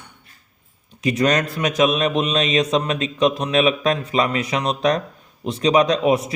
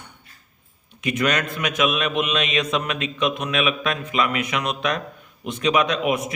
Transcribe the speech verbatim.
कि ज्वाइंट्स में चलने बुलने ये सब में दिक्कत होने लगता है, इन्फ्लामेशन होता है। उसके बाद है ऑस्टियो